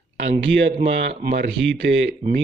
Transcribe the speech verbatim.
Anggiat ma marhite